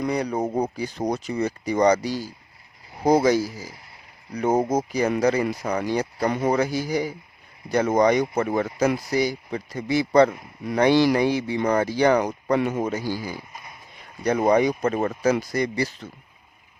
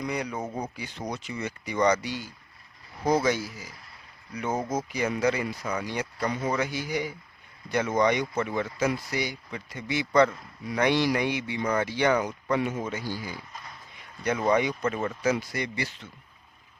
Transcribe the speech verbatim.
में लोगों की सोच व्यक्तिवादी हो गई है। लोगों के अंदर इंसानियत कम हो रही है। जलवायु परिवर्तन से पृथ्वी पर नई नई बीमारियां उत्पन्न हो रही हैं। जलवायु परिवर्तन से विश्व